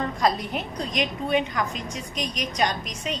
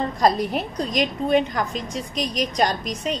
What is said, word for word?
खाली है। तो ये टू एंड हाफ इंचेस के ये चार पीस हैं।